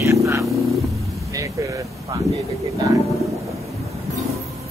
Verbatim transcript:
นี่ครับนี่คือฝั่งที่จะขึ้นได้